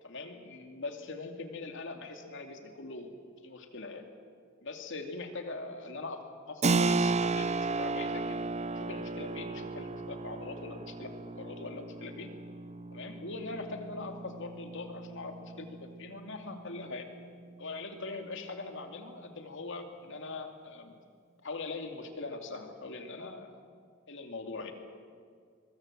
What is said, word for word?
تمام. بس ممكن من القلق باحس إن أنا جسمي كله فيه مشكلة يعني. بس دي محتاجة إن أنا أفصل كده، أشوف المشكلة فين، أشوف هل المشكلة في العضلات والّا المشكلة في الفقرات والّا المشكلة فين، تمام. وإن أنا محتاج إن أنا أفحص برضه الضهر عشان أعرف مشكلته كانت فين وإن إحنا نحلها يعني. هو العلاج الطبيعي ما بيبقاش حاجة أنا باعملها قد ما هو إن أنا آمم باحاول ألاقي المشكلة نفسها، باحاول إن أنا أحل الموضوع يعني.